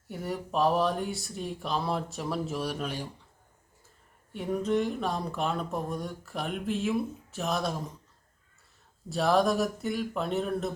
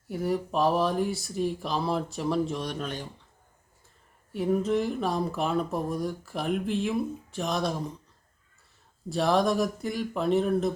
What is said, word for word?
இது பாவாலி ஸ்ரீ காமாட்சியம்மன் ஜோதிட நிலையம். இன்று நாம் காணப்போவது கல்வியும் ஜாதகமும். ஜாதகத்தில் பனிரெண்டு